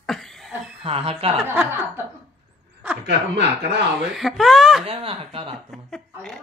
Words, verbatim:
हाँ हकारात्मक हकार में हकरा आवे हकार में हकारात्मक